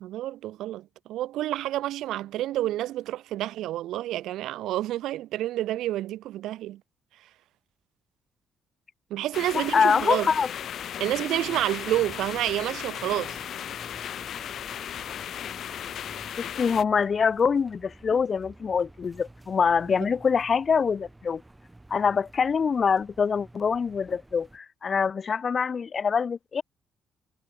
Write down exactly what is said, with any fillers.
ما ده برضه غلط، هو كل حاجة ماشية مع الترند والناس بتروح في داهية، والله يا جماعة والله الترند ده بيوديكوا في داهية. بحس الناس بتمشي لا هو وخلاص، خلاص. الناس بتمشي مع الفلو، فاهمة، هي ماشية وخلاص. بصي هما they are going with the flow زي ما انت ما قلتي بالظبط، هما بيعملوا كل حاجة with the flow. انا بتكلم because I'm going with the flow. انا مش عارفة بعمل انا بلبس ايه،